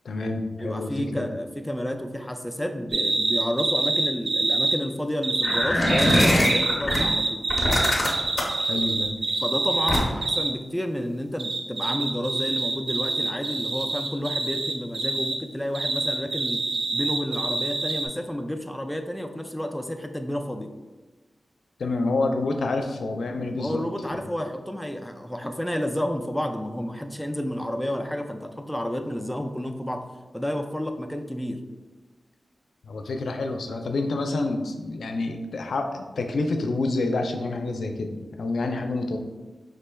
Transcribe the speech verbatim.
تمام. بيبقى في ك... في كاميرات وفي حساسات ب... بيعرفوا اماكن ال... الاماكن الفاضيه اللي في الجراج على طول. حلو ده. فده طبعا احسن بكتير من ان انت تبقى عامل جراج زي اللي موجود دلوقتي العادي، اللي هو فاهم كل واحد بيركن بمزاجه، وممكن تلاقي واحد مثلا راكن بينه وبين العربيه الثانيه مسافه ما تجيبش عربيه ثانيه، وفي نفس الوقت هو سايب حته كبيره فاضيه. تمام، هو الروبوت عارف هو بيعمل ايه هو الروبوت بالظبط. عارف هو هيحطهم، هي... هو حرفيا هيلزقهم في بعض، ما هو ما حدش هينزل من العربيه ولا حاجه، فانت هتحط العربيات ملزقهم كلهم في بعض، فده هيوفر لك مكان كبير. هو فكرة حلوة الصراحة. طب انت مثلا يعني تح- تكلفة روبوت زي ده عشان يعمل حاجة زي كده، او يعني حاجة مطورة؟